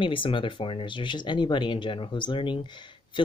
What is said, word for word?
maybe some other foreigners, or just anybody in general who's learning